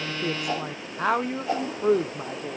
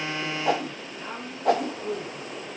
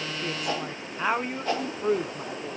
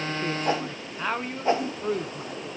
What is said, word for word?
It's like how you improve my